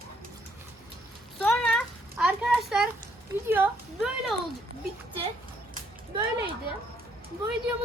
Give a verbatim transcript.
Sonra arkadaşlar video böyle oldu, bitti. Böyleydi. Bu videomuz